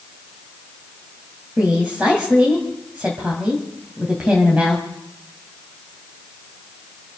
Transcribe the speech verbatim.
"Precisely," said Polly, with a pin in her mouth.